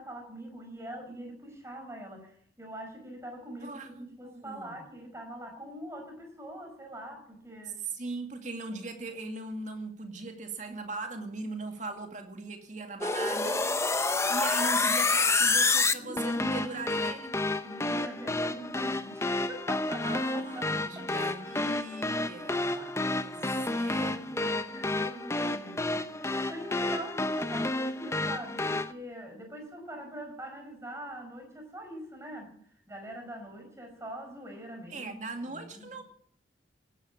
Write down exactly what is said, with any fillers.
falar comigo e, ela, e ele puxava ela. Eu acho que ele tava com medo que a gente fosse falar que ele tava lá com outra pessoa, sei lá, porque... Sim, porque ele não devia ter, ele não, não podia ter saído na balada, no mínimo não falou pra guria que ia na balada. E aí não queria falar com você, pra você não pendurar ele. A noite é só isso, né? Galera da noite é só zoeira mesmo. É, na noite tu não